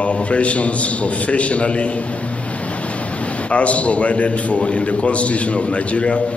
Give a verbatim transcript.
our operations professionally as provided for in the Constitution of Nigeria.